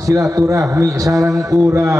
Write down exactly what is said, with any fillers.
silaturahmi sareng urang